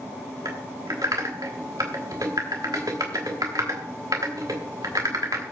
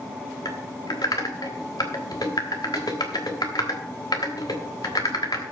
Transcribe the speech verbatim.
(no speech)